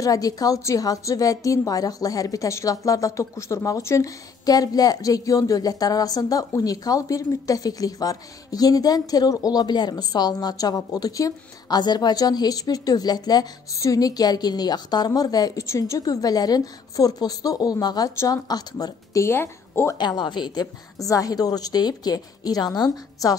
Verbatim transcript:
radikal, cihadçı və din bayraqlı hərbi təşkilatlarla toqquşdurmaq üçün Qərblə region dövlətləri arasında unikal bir müttəfiqlik var. Yenidən terror ola bilərmi sualına cavab odur ki, Azərbaycan heç bir dövlətlə süni gərginlik axtarmır və üçüncü qüvvələrin forpostu olmağa can atmır, deyə o əlavə edib. Zahid Oruc deyib ki, İranın